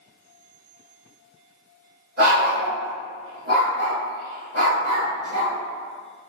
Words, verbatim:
(no speech)